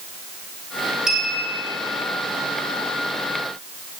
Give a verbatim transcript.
(no speech)